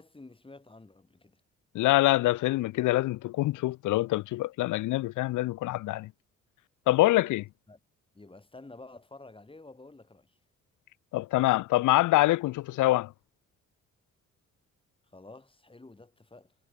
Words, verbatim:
حاسس اني سمعت عنه قبل كده. لا لا، ده فيلم كده لازم تكون شفته، لو انت بتشوف افلام اجنبي فاهم لازم يكون عدى عليك. طب بقول لك ايه. يبقى استنى بقى اتفرج عليه وبقول لك رأيي. طب تمام، طب ما عدى عليك ونشوفه سوا. خلاص حلو ده، اتفقنا.